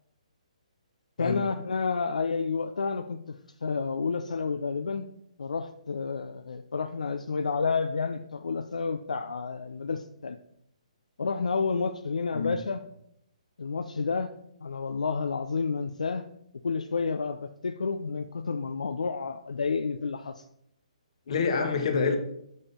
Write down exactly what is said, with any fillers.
فانا احنا أي وقتها انا كنت في اولى ثانوي غالبا. فرحت آه، فرحنا اسمه ايه ده على يعني بتاع اولى ثانوي بتاع المدرسه الثانيه. فرحنا اول ماتش لينا يا مم. باشا. الماتش ده انا والله العظيم ما انساه، وكل شويه بقى بفتكره من كتر ما الموضوع ضايقني في اللي حصل. ليه يا عم كده؟ ايه؟